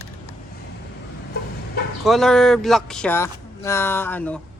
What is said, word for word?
Color black siya na ano,